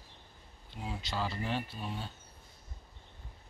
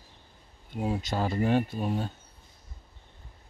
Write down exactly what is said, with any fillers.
Tu mamy czarne, tu mamy